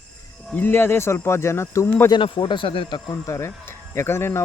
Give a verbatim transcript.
ಇಲ್ಲಿ ಆದರೆ ಸ್ವಲ್ಪ ಜನ ತುಂಬ ಜನ ಫೋಟೋಸ್ ಆದರೆ ತಗೊತಾರೆ, ಯಾಕಂದರೆ ನಾವು